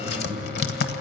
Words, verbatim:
(no speech)